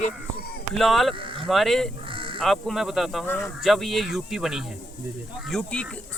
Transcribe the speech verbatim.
फिलहाल हमारे आपको मैं बताता हूँ, जब ये यूटी बनी है, यूटी